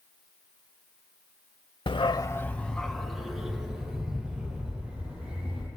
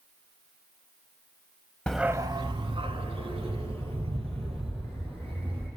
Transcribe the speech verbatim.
(no speech)